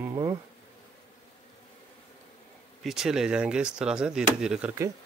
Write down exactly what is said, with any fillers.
हम पीछे ले जाएंगे इस तरह से धीरे धीरे करके।